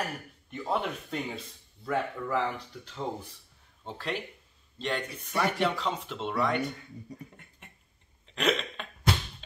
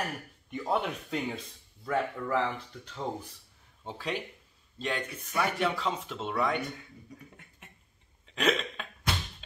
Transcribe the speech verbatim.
and the other fingers wrap around the toes. Okay? Yeah, it's slightly uncomfortable, right?